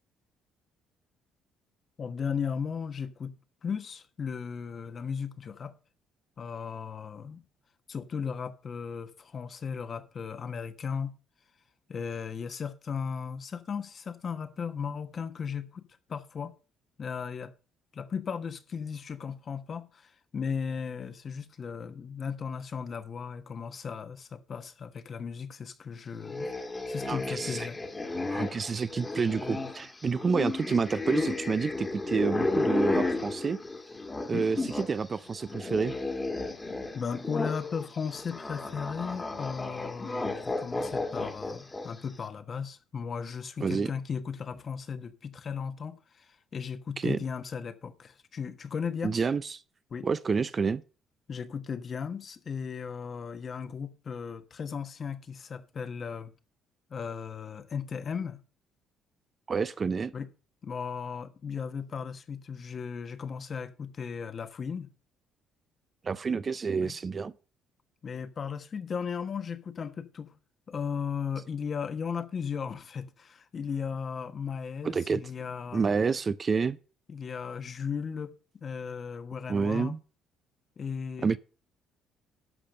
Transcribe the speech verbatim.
Bon, dernièrement, j'écoute plus le, la musique du rap, euh, surtout le rap euh, français, le rap euh, américain. Euh, Il y a certains, certains aussi certains rappeurs marocains que j'écoute parfois. Euh, il y a, la plupart de ce qu'ils disent, je comprends pas, mais c'est juste le- l'intonation de la voix et comment ça, ça passe avec la musique, c'est ce que je, c'est ce qui Ah, me ok, c'est ça. captive. Ok, c'est ça qui te plaît du coup. Mais du coup, moi, il y a un truc qui m'a interpellé, c'est que tu m'as dit que tu écoutais beaucoup de rap français. Euh, c'est qui tes rappeurs français préférés? Ben, pour les rappeurs français préférés, euh, je vais commencer par euh, un peu par la base. Moi, je suis Vas-y. quelqu'un qui écoute le rap français depuis très longtemps et j'écoutais Ok. Diams à l'époque. Tu, tu connais Diams? Diams? Oui. Ouais, je connais, je connais. J'écoutais Diams et euh, il y a un groupe euh, très ancien qui s'appelle euh, euh, N T M. Ouais, je connais. Oui. Bon, il y avait par la suite, je- j'ai commencé à écouter euh, La Fouine. La Fouine, ok, c'est Oui. c'est bien. Mais par la suite, dernièrement, j'écoute un peu de tout. Euh, il y a, il y en a plusieurs en fait. Il y a Oh, Maes, il t'inquiète. y a, Maes, ok. il y a Jules, euh, Ouais. Werenoi Ah, et mais